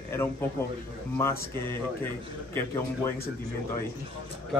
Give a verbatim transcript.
Era un poco más que, que, que, que un buen sentimiento ahí.